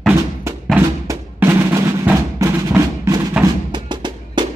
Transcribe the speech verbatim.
(no speech)